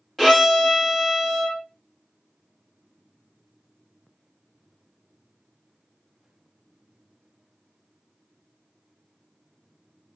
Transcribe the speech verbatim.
(no speech)